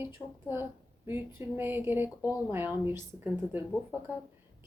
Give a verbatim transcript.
Çok da büyütülmeye gerek olmayan bir sıkıntıdır bu. Fakat